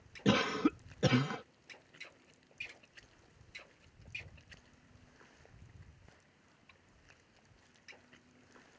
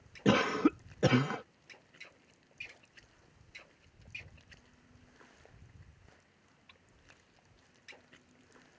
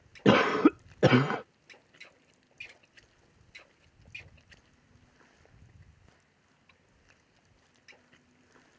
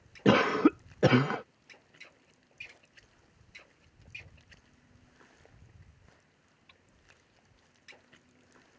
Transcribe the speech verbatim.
(no speech)